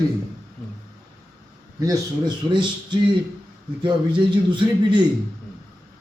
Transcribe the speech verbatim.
म्हणजे सुरे सुरेशची किंवा विजयची दुसरी पिढी येईल